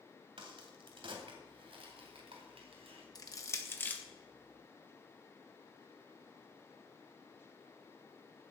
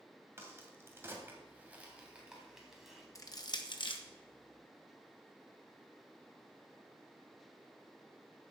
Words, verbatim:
(no speech)